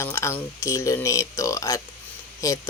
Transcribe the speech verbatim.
ang kilo nito. At ito